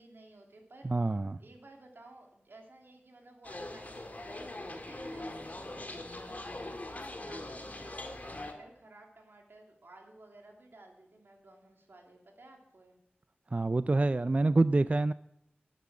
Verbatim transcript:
नहीं होते पर हाँ। एक बात बताऊं, ऐसा नहीं है कि मतलब वो अनहाइजीन ऐसे होते हैं, वो हाँ यहाँ पे कुछ लोग टमाटर, खराब टमाटर, आलू वगैरह भी डाल देते हैं मैकडोनल्ड्स वाले, पता है आपको ये? हाँ वो तो है यार, मैंने खुद देखा है ना।